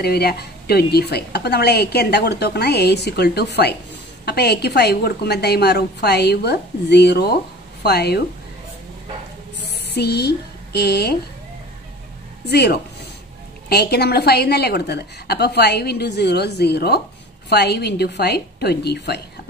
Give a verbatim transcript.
twenty-five. Now, we will A is equal to five. Now, A is five. five, zero, five, C, A, zero. A is five. Now, five into zero, zero. five into five, twenty-five.